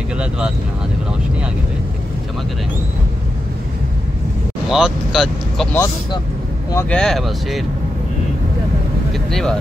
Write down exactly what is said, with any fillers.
गलत बात ना, देखो रोशनी आ गई, चमक रहे हैं। मौत का मौत का कुआं गया है बस शेर, कितनी बार